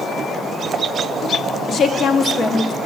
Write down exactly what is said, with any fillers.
Cerchiamo squadra.